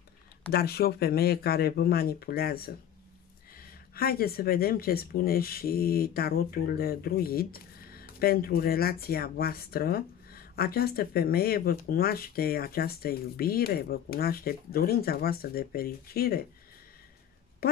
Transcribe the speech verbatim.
dar și o femeie care vă manipulează. Haideți să vedem ce spune și tarotul druid pentru relația voastră. Această femeie vă cunoaște această iubire, vă cunoaște dorința voastră de fericire.